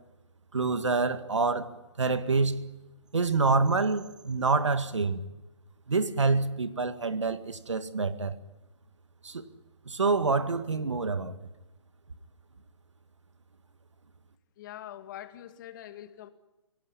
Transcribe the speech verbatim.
closer, or therapist is normal, not a shame. This helps people handle stress better. So, so what do you think more about it? Yeah, what you said, I will come.